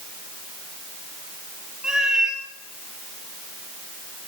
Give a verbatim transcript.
(no speech)